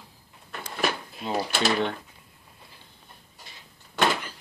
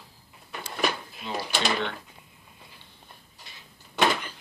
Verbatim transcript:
little tutor.